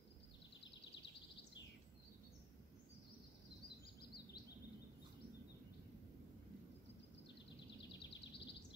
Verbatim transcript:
(no speech)